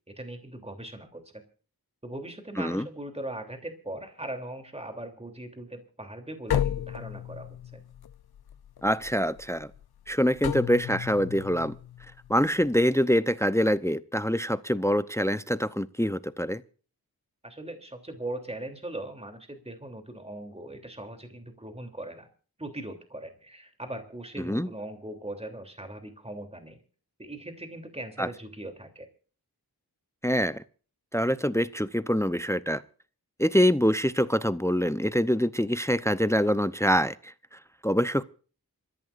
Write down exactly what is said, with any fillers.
এটা নিয়ে কিন্তু গবেষণা করছেন। তো ভবিষ্যতে হুম। মাংস গুরুতর আঘাতের পর হারানো অংশ আবার গজিয়ে তুলতে পারবে বলে কিন্তু ধারণা করা হচ্ছে। আচ্ছা, আচ্ছা। শুনে কিন্তু বেশ আশাবাদী হলাম। মানুষের দেহে যদি এটা কাজে লাগে, তাহলে সবচেয়ে বড় চ্যালেঞ্জটা তখন কি হতে পারে? আসলে সবচেয়ে বড় চ্যালেঞ্জ হলো মানুষের দেহ নতুন অঙ্গ এটা সহজে কিন্তু গ্রহণ করে না, প্রতিরোধ করে। আবার কোষের হুম। নতুন অঙ্গ গজানোর স্বাভাবিক ক্ষমতা নেই। তো এক্ষেত্রে কিন্তু ক্যান্সারের আচ্ছা। ঝুঁকিও থাকে। হ্যাঁ, তাহলে তো বেশ ঝুঁকিপূর্ণ বিষয়টা। এই যে এই বৈশিষ্ট্যর কথা বললেন, এটা যদি চিকিৎসায় কাজে লাগানো যায়, গবেষক